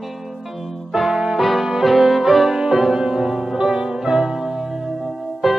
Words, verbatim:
(no speech)